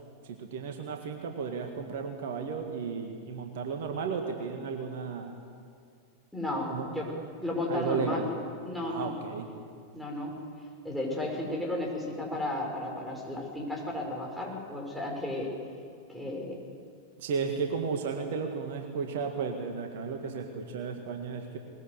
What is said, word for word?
Si tú tienes una finca, podrías comprar un caballo y, y montarlo normal, o te piden alguna... No, yo lo monto normal. No, no. Ah, okay. No, no. De hecho, hay gente que lo necesita para, para, para las, las fincas para trabajar. O sea que... que... Sí, es que como usualmente lo que uno escucha, pues desde acá lo que se escucha de España es que